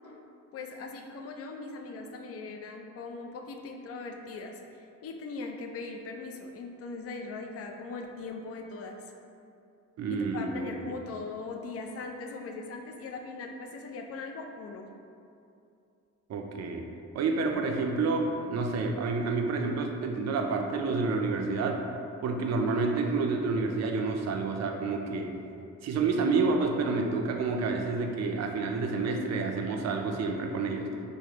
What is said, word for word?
Pues así como yo, mis amigas también eran como un poquito introvertidas y tenían que pedir permiso, entonces ahí radicaba como el tiempo de todas. Y tocaba Mm, planear como todo días antes o meses antes y a la final pues se salía con algo o no. ok. Oye, pero por ejemplo, no sé, a mí, a mí, por ejemplo entiendo la parte de los de la universidad, porque normalmente con los de la universidad yo no salgo, o sea, como que sí son mis amigos, pero me toca como que a veces de que a finales de semestre hacemos algo siempre con ellos.